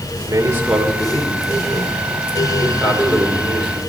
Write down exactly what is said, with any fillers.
Many scholars believe that the